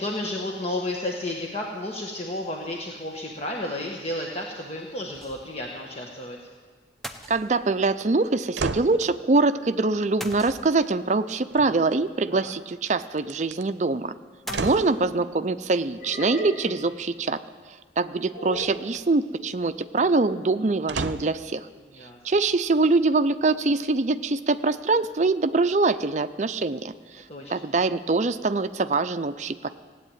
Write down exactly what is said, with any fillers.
В доме живут новые соседи. Как лучше всего вовлечь их в общие правила и сделать так, чтобы им тоже было приятно участвовать? Когда появляются новые соседи, лучше коротко и дружелюбно рассказать им про общие правила и пригласить участвовать в жизни дома. Можно познакомиться лично или через общий чат. Так будет проще объяснить, почему эти правила удобны и важны для всех. Чаще всего люди вовлекаются, если видят чистое пространство и доброжелательные отношения. Тогда им тоже становится важен общий порядок.